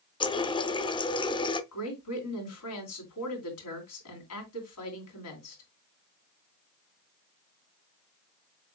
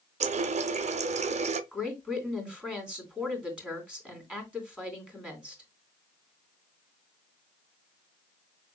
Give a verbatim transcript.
Great Britain and France supported the Turks and active fighting commenced.